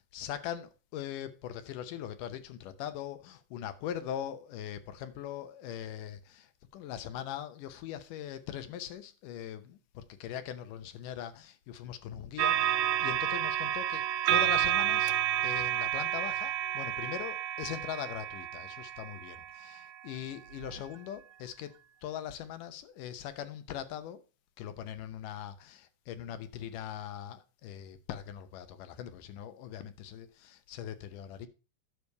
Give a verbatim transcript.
sacan, eh, por decirlo así, lo que tú has dicho, un tratado, un acuerdo. Eh, por ejemplo, eh, la semana, yo fui hace tres meses, eh, porque quería que nos lo enseñara y fuimos con un guía, y entonces nos contó que todas las semanas en la planta baja, bueno, primero es entrada gratuita, eso está muy bien. Y, y lo segundo es que todas las semanas eh, sacan un tratado que lo ponen en una, en una vitrina eh, para que no lo pueda tocar la gente, porque si no, obviamente se, se deterioraría.